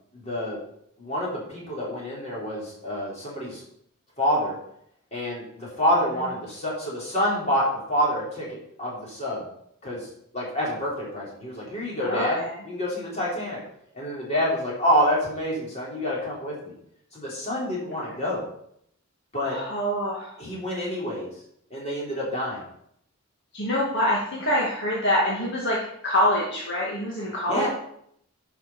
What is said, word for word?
the one of the people that went in there was uh, somebody's father, and the father wanted the son. So the son bought the father a ticket of the sub because, like, as a birthday present, he was like, "Here you go, Dad. You can go see the Titanic." And then the dad was like, "Oh, that's amazing, son. You got to come with me." So the son didn't want to go, but oh. he went anyways, and they ended up dying. You know what? I think I heard that, and he was like college, right? He was in college. Yeah.